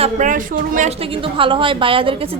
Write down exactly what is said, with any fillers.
আপনারা শোরুমে আসলে কিন্তু ভালো হয়, ভাইয়াদের কাছে